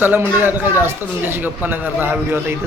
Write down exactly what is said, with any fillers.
चला म्हणजे आता काही जास्त तुमच्याशी गप्पा न करता हा व्हिडिओ आता इथे